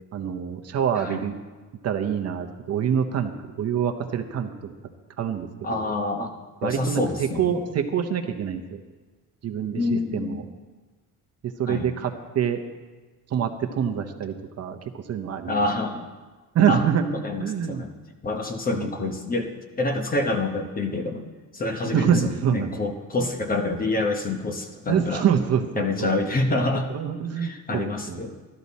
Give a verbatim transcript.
あの、シャワーで行ったらいいなって、お湯のタンク、お湯を沸かせるタンクとか買うんですけど、ああ、良さ割となんか施そうですね。工、施工しなきゃいけないんですよ。自分でうシステムん。を。で、それはい。で買って、泊まって頓挫したりとか、結構そういうのはありますね。ああ、あ、わかります。そうね。私もそれ結構多いです。いや、え、なんか使い方もやってみてけど、それ初めてそうね、そうなんです。こう、コースかかるから、ディーアイワイ するコースかかるから、そうそうそうやめちゃうみたいな、ありますね。